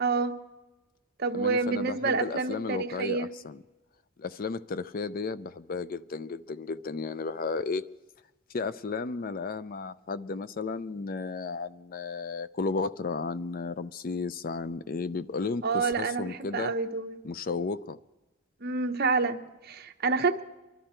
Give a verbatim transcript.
اه. طب كمان فانا وبالنسبة بحب للأفلام الافلام الواقعيه التاريخية؟ احسن. الافلام التاريخيه ديت بحبها جدا جدا جدا، يعني بح ايه، في افلام الاقيها مع حد مثلا آه، عن آه، كليوباترا، عن آه، رمسيس، عن ايه، بيبقى لهم اه، لا انا قصصهم بحب كده قوي دول. مشوقه. امم فعلا. انا خدت